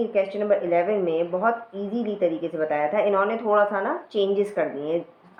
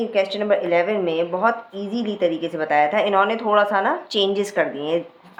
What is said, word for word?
question number eleven में बहुत easily तरीके से बताया था, इन्होंने थोड़ा सा ना चेंजेस कर दिए